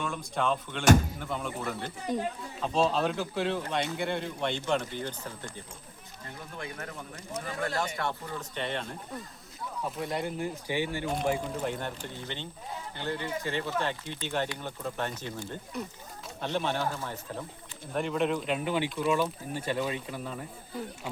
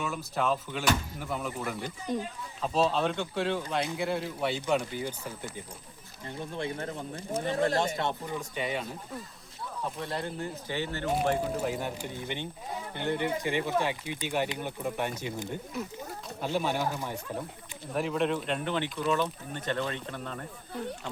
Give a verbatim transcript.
ോളം സ്റ്റാഫുകൾ ഇന്നിപ്പോൾ നമ്മളെ കൂടെ ഉണ്ട്. അപ്പോൾ അവർക്കൊക്കെ ഒരു ഭയങ്കര ഒരു വൈബാണ് ഇപ്പോൾ ഈ ഒരു സ്ഥലത്തെത്തിയപ്പോൾ. ഞങ്ങളൊന്ന് വൈകുന്നേരം വന്ന് ഇന്ന് നമ്മളെല്ലാ സ്റ്റാഫുകളും ഇവിടെ സ്റ്റേ ആണ്. അപ്പോൾ എല്ലാവരും ഇന്ന് സ്റ്റേ ചെയ്യുന്നതിന് മുമ്പായിക്കൊണ്ട് വൈകുന്നേരത്തെ ഈവനിങ് ഞങ്ങളൊരു ചെറിയ കുറച്ച് ആക്ടിവിറ്റി കാര്യങ്ങളൊക്കെ ഇവിടെ പ്ലാൻ ചെയ്യുന്നുണ്ട്. നല്ല മനോഹരമായ സ്ഥലം. എന്തായാലും ഇവിടെ ഒരു രണ്ട് മണിക്കൂറോളം ഇന്ന് ചിലവഴിക്കണം എന്നാണ്